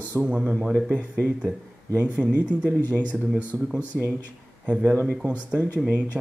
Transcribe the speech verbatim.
possuo uma memória perfeita e a infinita inteligência do meu subconsciente revela-me constantemente